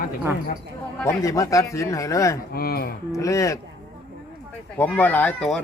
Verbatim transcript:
ผมหยิบมาตัดสินให้เลยเลขผมว่าหลายตัว